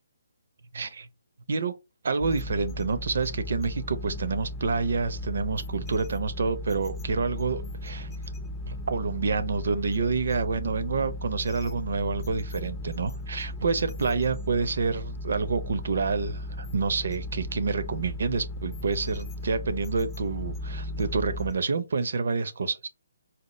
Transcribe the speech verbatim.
Quiero algo diferente, ¿no? Tú sabes que aquí en México pues tenemos playas, tenemos cultura, tenemos todo, pero quiero algo colombiano, donde yo diga, bueno, vengo a conocer algo nuevo, algo diferente, ¿no? Puede ser playa, puede ser algo cultural, no sé, ¿qué, qué me recomiendes? Pu- Puede ser, ya dependiendo de tu, de tu recomendación, pueden ser varias cosas.